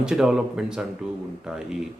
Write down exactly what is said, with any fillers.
మంచి డెవలప్మెంట్స్ అంటూ ఉంటాయి.